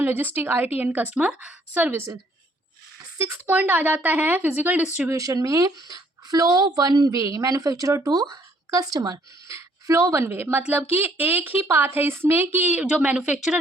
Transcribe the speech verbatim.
Logistic, IT and customer services. Sixth point आ जाता है physical distribution में flow one way manufacturer to customer. Flow one way मतलब कि एक ही पाथ है इसमें कि जो मैन्युफैक्चरर